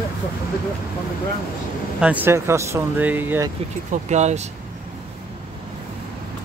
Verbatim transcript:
From the, from the ground. And straight across from the uh, cricket club guys.